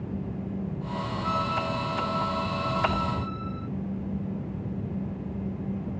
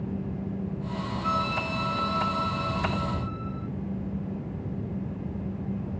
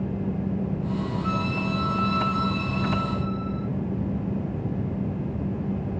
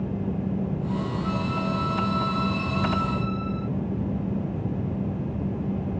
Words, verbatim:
(no speech)